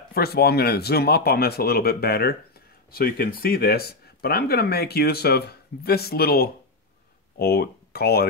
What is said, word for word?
First of all, I'm going to zoom up on this a little bit better so you can see this, but I'm going to make use of this little, oh, call it